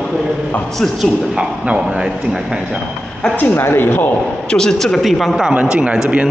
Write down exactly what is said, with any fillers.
啊，自助的。好，那我们来进来看一下。他进来了以后，就是这个地方大门进来这边